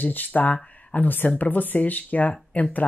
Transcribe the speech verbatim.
A gente está anunciando para vocês que a entrada